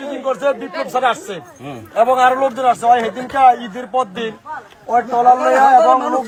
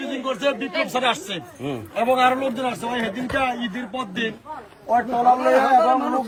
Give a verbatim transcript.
করছে বিপ্লব স্যার আসছে এবং আরো লোকজন আসছে। ওই সেদিনকে ঈদের পর দিন ওই ট্রলার লইয়া এবং